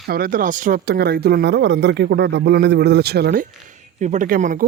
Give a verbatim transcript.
ఎవరైతే రాష్ట్ర వ్యాప్తంగా రైతులు ఉన్నారో వారందరికీ కూడా డబ్బులు అనేది విడుదల చేయాలని ఇప్పటికే మనకు